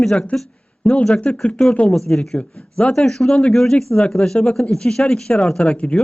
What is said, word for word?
olmayacaktır. Ne olacaktır? kırk dört olması gerekiyor. Zaten şuradan da göreceksiniz arkadaşlar. Bakın ikişer ikişer artarak gidiyor.